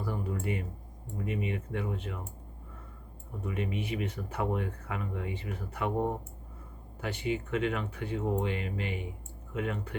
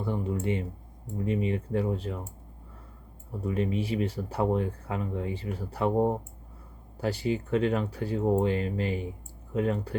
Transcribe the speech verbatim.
항상 눌림, 눌림이 이렇게 내려오죠. 눌림 이십일 선 타고 이렇게 가는 거예요. 이십일 선 타고 다시 거래량 터지고 오 엠 에이, 거래량 터지고